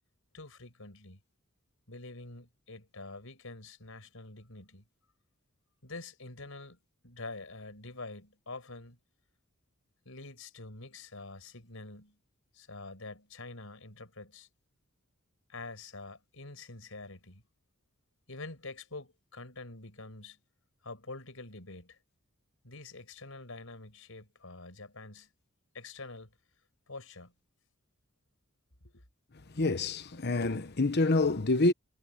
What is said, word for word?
too frequently, believing it uh, weakens national dignity. This internal di- uh, divide often leads to mixed uh, signals uh, that China interprets as uh, insincerity. Even textbook content becomes a political debate. These external dynamics shape uh, Japan's external posture. Yes, and internal division.